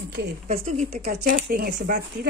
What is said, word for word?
Okey, lepas tu kita kacau sehingga sebati lah.